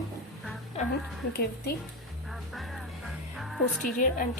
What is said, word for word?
and give the posterior and